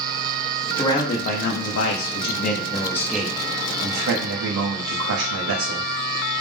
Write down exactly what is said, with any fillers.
Surrounded by mountains of ice which admitted no escape, and threatened every moment to crush my vessel,